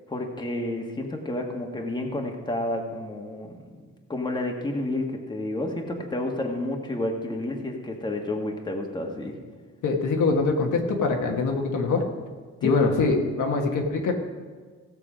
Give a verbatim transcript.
porque siento que va como que bien conectada, como, como la de Kill Bill que te digo. Siento que te va a gustar mucho igual Kill Bill si es que esta de John Wick te ha gustado así. Te, te sigo contando el contexto para que entienda un poquito mejor. Y bueno, sí, vamos a decir que explica